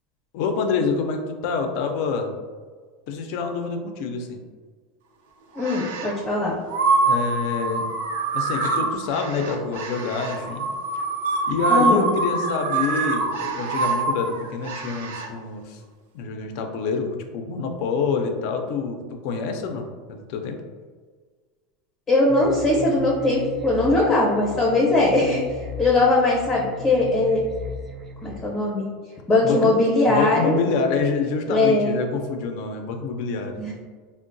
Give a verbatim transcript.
Opa, Andresa, como é que tu tá? Eu tava. Preciso tirar uma dúvida contigo, assim. Hum, pode falar. É... Assim, que tu, tu sabe, né, que eu gosto de jogar, enfim. E aí eu Aham. queria saber. Antigamente, quando eu era pequeno, tinha uns, uns, uns joguinhos de tabuleiro, tipo Monopoly e tal. Tu, tu conhece ou não? É do teu tempo? Eu não sei se é do meu tempo, porque eu não jogava, mas talvez é. Eu jogava mais, sabe o quê? É, como é que é o nome? Banco Banco, Banco Imobiliário. Imobiliário, é ju- justamente, eu É, confundi o nome, é Banco Imobiliário.